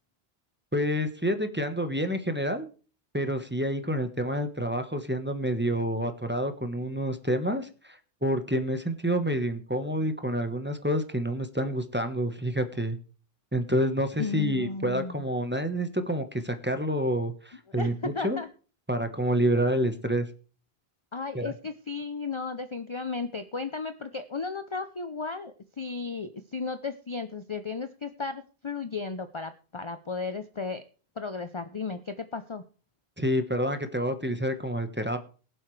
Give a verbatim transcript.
Pues fíjate que ando bien en general, pero sí ahí con el tema del trabajo, sí ando medio atorado con unos temas, porque me he sentido medio incómodo y con algunas cosas que no me están gustando, fíjate. Entonces no sé si pueda Mm. como, nada, necesito como que sacarlo de mi pecho para como liberar el estrés. Ay, es Ya. que sí, no, definitivamente. Cuéntame, porque uno no trabaja igual si, si no te sientes, si tienes que estar fluyendo para, para poder este, progresar. Dime, ¿qué te pasó? Sí, perdona que te voy a utilizar como el terapia.